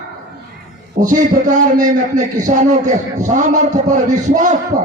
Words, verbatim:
उसी प्रकार में मैं अपने किसानों के सामर्थ्य पर, विश्वास पर